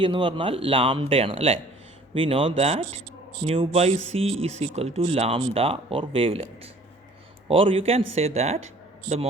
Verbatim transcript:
എന്ന് പറഞ്ഞാൽ ലാംഡയാണ് അല്ലേ. We know that nu by C is equal to lambda or wave length, or you can say that the